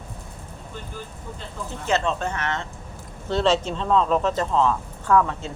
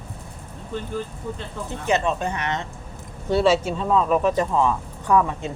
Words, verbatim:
ขี้เกียจออกไปหาซื้ออะไรกินข้างนอกเราก็จะห่อข้าวมากิน